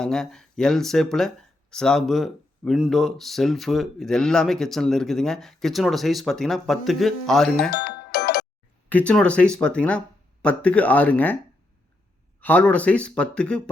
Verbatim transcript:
நாங்கள் எல் ஷேப்பில் slab, window, shelf இது எல்லாமே கிச்சனில் இருக்குதுங்க. கிச்சனோட சைஸ் பார்த்திங்கன்னா பத்துக்கு ஆறுங்க. கிச்சனோட சைஸ் பார்த்திங்கன்னா பத்துக்கு ஆறுங்க. ஹாலோட சைஸ் பத்துக்கு